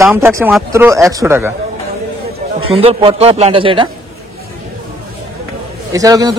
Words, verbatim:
দাম থাকছে মাত্র একশো টাকা। সুন্দর পট করা প্ল্যান্ট আছে এটা। এছাড়াও কিন্তু